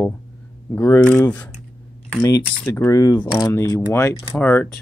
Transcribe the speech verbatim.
groove meets the groove on the white part